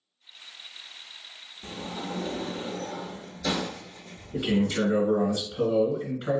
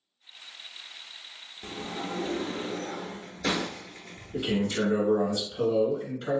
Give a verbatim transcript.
The king turned over on his pillow and tried